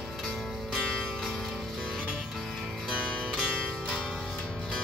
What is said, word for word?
(no speech)